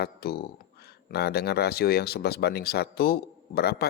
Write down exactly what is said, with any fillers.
satu. Nah, dengan rasio yang sebelas banding satu, berapa